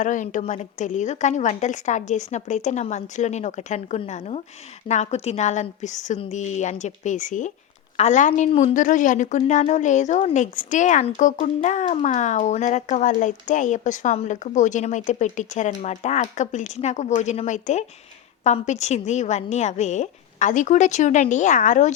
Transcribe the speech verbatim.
రో ఏంటో మనకు తెలీదు. కానీ వంటలు స్టార్ట్ జేసినప్పుడైతే నా మనసులో నేనొకటనుకున్నాను. నాకు తినాలనిపిస్తుంది అని చెప్పేసి. అలా నేను ముందు రోజు అనుకున్నానో లేదో నెక్స్ట్ డే అనుకోకుండా మా ఓనర్ అక్క వాళ్ళైతే అయ్యప్ప స్వాములకు భోజనం అయితే పెట్టిచ్చారనమాట. అక్క పిలిచి నాకు భోజనం అయితే పంపించింది. ఇవన్నీ అవే. అది కూడా చూడండి ఆ రోజు